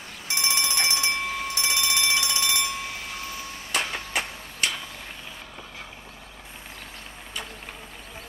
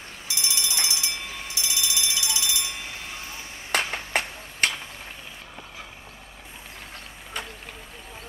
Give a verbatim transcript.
(no speech)